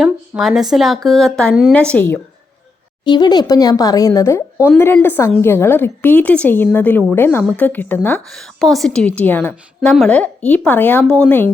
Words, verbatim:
മനസ്സിലാക്കുക തന്നെ ചെയ്യും. ഇവിടെ ഇപ്പം ഞാൻ പറയുന്നത് ഒന്ന് രണ്ട് സംഖ്യകൾ റിപ്പീറ്റ് ചെയ്യുന്നതിലൂടെ നമുക്ക് കിട്ടുന്ന പോസിറ്റിവിറ്റിയാണ്. നമ്മൾ ഈ പറയാൻ പോകുന്ന